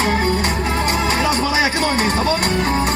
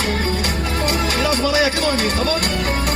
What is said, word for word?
Biraz bana yakın oynayın, tamam mı?